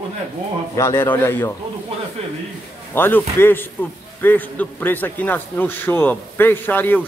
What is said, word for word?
É bom, rapaz. Galera, olha aí, ó. Todo mundo é feliz. Olha o peixe, o peixe do preço aqui na, no show, ó. Peixaria o